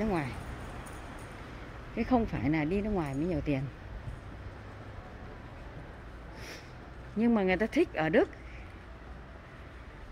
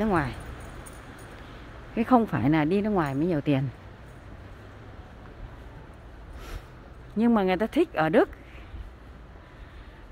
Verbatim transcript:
Nước ngoài. Cái không phải là đi nước ngoài mới nhiều tiền. Nhưng mà người ta thích ở Đức.